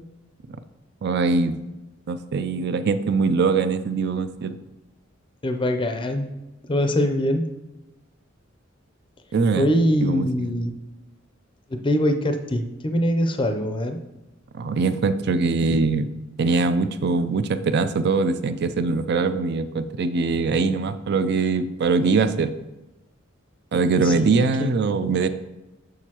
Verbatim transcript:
Ay, no sé, la gente es muy loca en ese tipo de conciertos. Es bacán. Lo pasáis bien. Es Oye, un tipo de música. y el Playboy Carti, ¿qué opináis de su álbum, weón? Hoy encuentro que tenía mucho, mucha esperanza, todos decían que iba a ser el mejor álbum y encontré que ahí nomás para lo que, para lo que iba a ser, para lo que Sí, es prometía, que lo, me dejó.